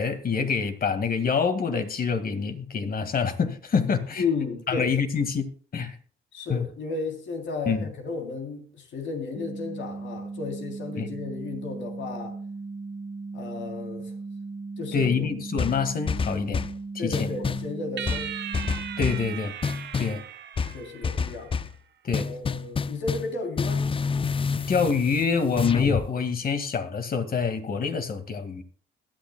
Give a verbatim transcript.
也给把那个腰部的肌肉给你给拉上了，嗯，躺了一对，个星期。是因为现在可嗯能我们随着年龄的增长啊，做一些相对激烈的嗯，运动的话，呃，就是对，因为做拉伸好一点，提前。对对对，先热个身，对对对对确实有必要。对。嗯，你在这边钓鱼吗？钓鱼我没有，我以前小的时候在国内的时候钓鱼。